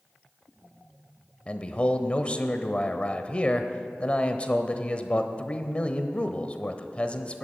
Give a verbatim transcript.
And behold, no sooner do I arrive here than I am told that he has bought three million rubles worth of peasants for